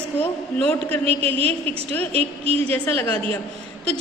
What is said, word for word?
इसको नोट करने के लिए फिक्स्ड एक कील जैसा लगा दिया। तो